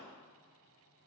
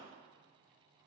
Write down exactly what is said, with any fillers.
(no speech)